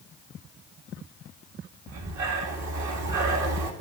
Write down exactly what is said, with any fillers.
(no speech)